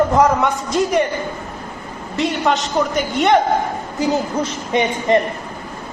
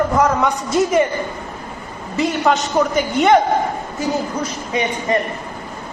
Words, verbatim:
ঘর মসজিদের bill pass করতে গিয়েও তিনি ঘুষ খেয়েছেন।